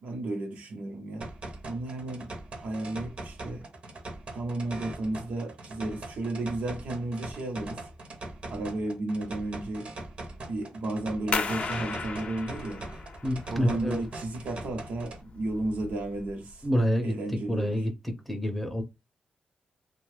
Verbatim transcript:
Ben de öyle düşünüyorum ya. Onu hemen ayarlayıp işte tamamen odamızda çizeriz. Şöyle de güzel kendimize şey alırız. Arabaya binmeden önce bir bazen böyle dört haritalar oluyor ya. Oradan böyle çizik ata ata yolumuza devam ederiz. Buraya gittik, Eğlenceli buraya olur. gittik diye gibi o